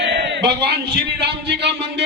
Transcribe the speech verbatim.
भगवान श्री राम जी का मंदिर